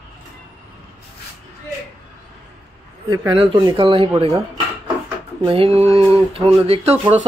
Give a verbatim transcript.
ये पैनल तो निकालना ही पड़ेगा, नहीं थोड़ा देखता हूँ थोड़ा सा